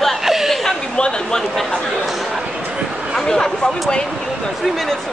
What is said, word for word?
But there can be more than one if I have heels. I mean, like, are we wearing heels or three minutes?